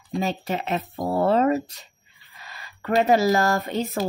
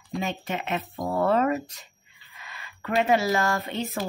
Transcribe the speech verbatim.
Make the effort. Greater love is